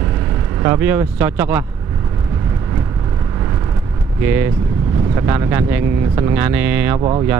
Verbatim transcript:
tapi ya wis cocok lah. Guys, rekan-rekan yang senengane apa ya